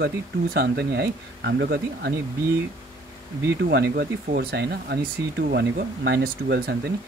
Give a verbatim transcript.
कति टू छ नि त नि है हाम्रो कति अनि बी बी टू भनेको कति फोर छ हैन अनि सी टू भनेको माइनस ट्वेल्भ छ नि त नि